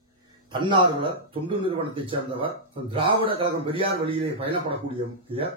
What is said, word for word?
தன்னார்வலர், தொண்டு நிறுவனத்தைச் சேர்ந்தவர், திராவிட கழகம் பெரியார் வழியிலே பயணப்படக்கூடிய